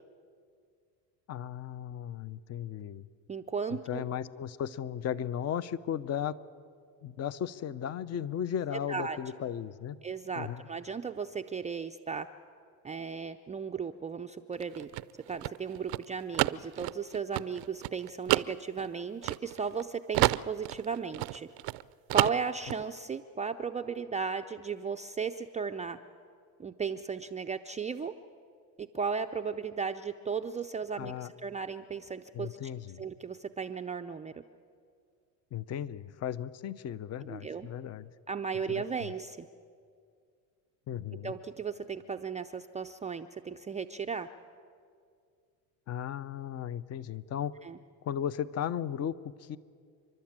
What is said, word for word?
Ah, entendi. Então é Enquanto mais como se fosse um diagnóstico da da sociedade no geral daquele sociedade. país, né? Exato, Uhum. não adianta você querer estar, eh, num grupo, vamos supor ali, você tá você tem um grupo de amigos e todos os seus amigos pensam negativamente e só você pensa positivamente. Qual é a chance, qual é a probabilidade de você se tornar um pensante negativo e qual é a probabilidade de todos os seus amigos Ah, se tornarem pensantes positivos, entendi. sendo que você tá em menor número? Entendi, faz muito sentido, verdade, Entendeu? verdade. A maioria Interessante. vence. Então o Uhum. que que você tem que fazer nessas situações? Você tem que se retirar. Ah, entendi. Então, É. quando você tá num grupo que